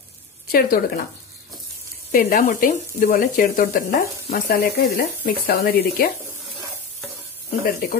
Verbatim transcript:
ചേർത്ത് കൊടുക്കണം. ഇപ്പം എല്ലാ മുട്ടയും ഇതുപോലെ ചേർത്ത് കൊടുത്തിട്ടുണ്ട്. മസാലയൊക്കെ ഇതിൽ മിക്സ് ആവുന്ന രീതിക്ക് പുരട്ടി കൊടുക്കണം.